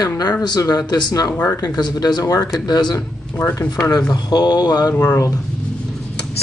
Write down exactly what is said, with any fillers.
I'm nervous about this not working, because if it doesn't work, it doesn't work in front of the whole wide world.